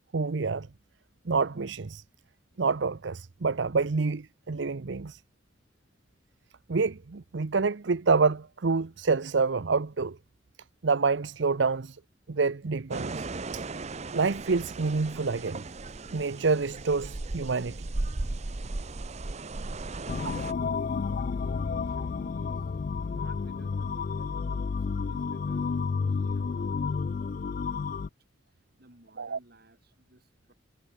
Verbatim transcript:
who we are, not machines, not workers, but uh, by li- living beings. We we connect with our true selves uh, outdoor. The mind slows down, breath deepens. Life feels meaningful again. Nature restores humanity. The modern lives, the structure